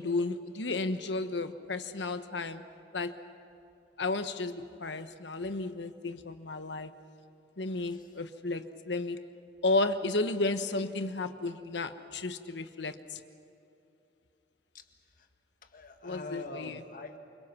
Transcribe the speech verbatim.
alone? Do you enjoy your personal time? Like, I want to just be quiet now. Let me even think of my life. Let me reflect. Let me. Or it's only when something happened you now choose to reflect. What's it for you?